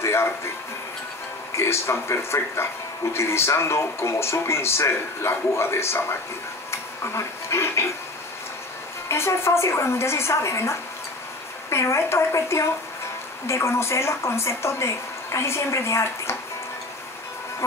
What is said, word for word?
de arte, que es tan perfecta, utilizando como su pincel la aguja de esa máquina. Amor, eso es fácil cuando usted sí sabe, ¿verdad? Pero esto es cuestión de conocer los conceptos de casi siempre de arte.